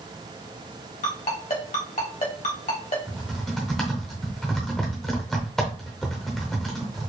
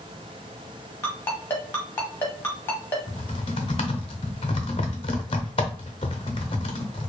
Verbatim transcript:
(no speech)